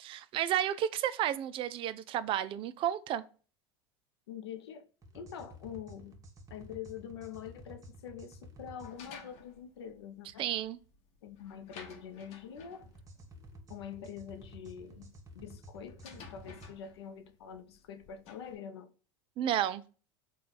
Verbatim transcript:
Mas aí o que que você faz no dia a dia do trabalho? Me conta. No dia a dia. Então, o, a empresa do meu irmão, ele presta serviço para algumas outras empresas, né? Sim. Tem uma empresa de energia, uma empresa de biscoito, talvez você já tenha ouvido falar do Biscoito Porto Alegre ou não? Não.